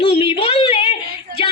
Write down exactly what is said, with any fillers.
তুমি বললে